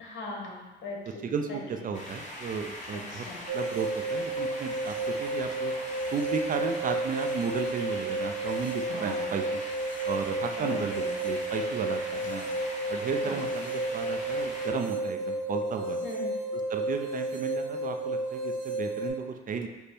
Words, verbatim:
हाँ, हाँ, तो पनीर चिकन सूप पनीर जैसा होता है, तो अ, बहुत अच्छा। पतला ब्रोथ होता है, लेकिन उसमें आप सोचिए कि आप सूप भी खा रहे हैं, साथ में आप नूडल्स भी ले ले रहे हैं, आप चाउमीन भी खा रहे हैं हाँ, स्पाइसी और हक्का नूडल हाँ, बेसिकली स्पाइसी वाला खा रहे हैं आप और ढेर सारे हाँ। मसाले का स्वाद आता है और गरम होता है एकदम खौलता हुआ। हुँ, हुँ। तो सर्दियों के टाइम पे मिल जाता है तो आपको लगता है कि इससे बेहतरीन तो कुछ है ही नहीं।